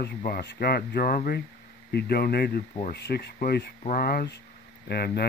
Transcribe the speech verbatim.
by Scott Jarvie. He donated for a sixth place prize, and that